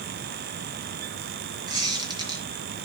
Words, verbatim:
(no speech)